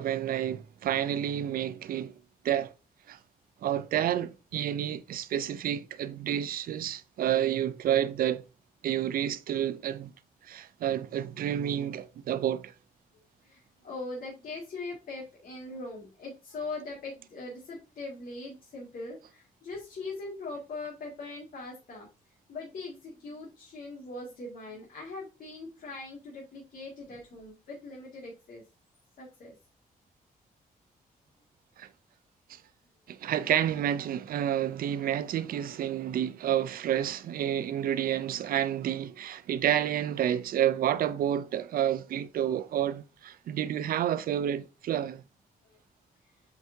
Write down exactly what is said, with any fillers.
when I finally make it there. Are there any specific uh, dishes uh, you tried that you are still uh, uh, uh, dreaming about? Oh, the Casio Pep in Rome. It's so depict- uh, deceptively simple. Just cheese and proper pepper and pasta. But the execution was divine. I have been trying to replicate it at home with limited access, success. I can imagine uh, the magic is in the uh, fresh uh, ingredients and the Italian touch. Uh, what about uh, Glito? Or did you have a favorite flavor?